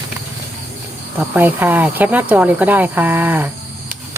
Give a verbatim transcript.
ต่อไปค่ะแคปหน้าจอเลยก็ได้ค่ะ